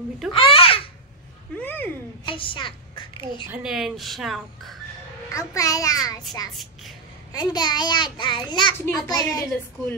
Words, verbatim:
Bittu hmm shark and shark apara shark and I had a lot of school